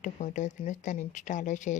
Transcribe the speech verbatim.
ఫొటోస్ను తన ఇన్స్టాలో షేర్